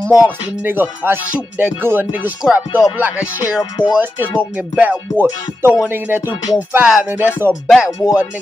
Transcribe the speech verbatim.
marksman, nigga. I shoot that gun, nigga. Scrapped up like a sheriff, boy. Still smoking backwood. Throwing nigga that three point five, nigga. That's a backwood, nigga.